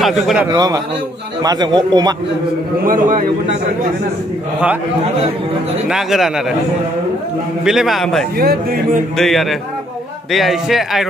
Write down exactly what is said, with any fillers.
Hadukan ada nama macam oma. Hah? Nagaran ada. Bila mah ampai? Daya ada. Daya isi air.